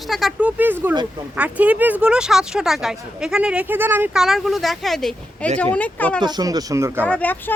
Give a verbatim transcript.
টাকা two piece গুলো আর three piece গুলো সাতশো টাকায়। এখানে রেখে দেন, আমি কালার গুলো দেখায় দেই। এই যে অনেক কালার, কত সুন্দর সুন্দর কালার। ব্যবসা